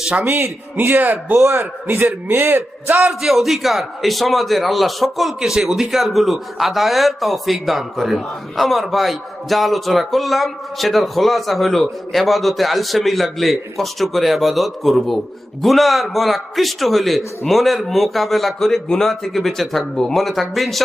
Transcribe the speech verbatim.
স্বামীর, নিজের বউয়ের, নিজের মেয়ের যার যে অধিকার, এই সমাজের আল্লাহ সকলকে সেই অধিকারগুলো আদায়ের তৌফিক দান করেন। আমার ভাই, যা আলোচনা করলাম সেটার খোলাসা হলো, ইবাদতে আলসেমি লাগলে কষ্ট করে ইবাদত করব, গুনার মন আকৃষ্ট হইলে মনের মোকাবেলা করে গুনাহ থেকে বেঁচে থাকবো। মনে থাকবে ইনশাআল্লাহ।